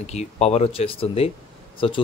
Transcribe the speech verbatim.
మనకి పవర్ వచ్చేస్తుంది. సో చూ